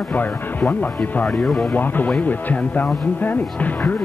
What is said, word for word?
Fire. One lucky partier will walk away with ten thousand pennies.